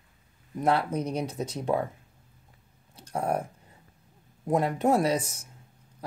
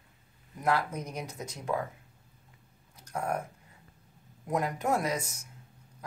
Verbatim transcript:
not leaning into the T-bar. Uh, when I'm doing this,